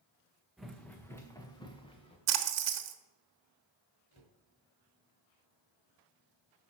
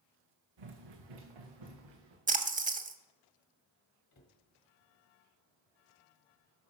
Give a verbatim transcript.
(no speech)